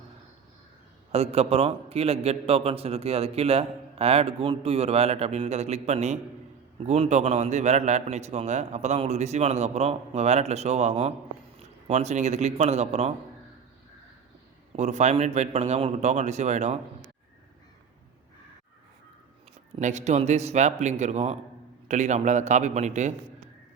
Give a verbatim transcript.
அதுக்கப்புறம் கீழே get tokens இருக்குது. அது கீழே add Koon to your wallet அப்படின்னு இருக்குது. அதை கிளிக் பண்ணி கூன் டோக்கனை வந்து வேலெட்டில் ஆட் பண்ணி வச்சுக்கோங்க. அப்போ தான் உங்களுக்கு ரிசீவ் ஆனதுக்கப்புறம் உங்கள் வேலெட்டில் ஷோ ஆகும். ஒன்ஸ் நீங்கள் இதை கிளிக் பண்ணதுக்கப்புறம் ஒரு ஃபைவ் மினிட் வெயிட் பண்ணுங்கள், உங்களுக்கு டோக்கன் ரிசீவ் ஆகிடும். நெக்ஸ்ட்டு வந்து ஸ்வாப் லிங்க் இருக்கும் டெலிகிராமில், அதை காப்பி பண்ணிவிட்டு